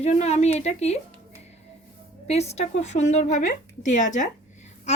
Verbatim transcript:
এই জন্য আমি এটা কি পেস্টটা খুব সুন্দরভাবে দেওয়া যায়।